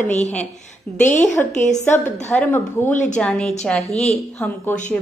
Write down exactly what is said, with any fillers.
में है। देह के सब धर्म भूल जाने चाहिए हमको शिव